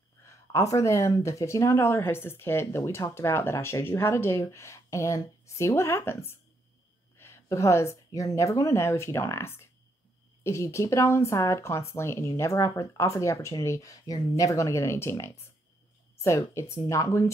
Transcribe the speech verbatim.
Offer them the fifty-nine dollar Hostess kit that we talked about, that I showed you how to do, and see what happens. Because you're never going to know if you don't ask. If you keep it all inside constantly and you never offer, offer the opportunity, you're never going to get any teammates. So it's not going to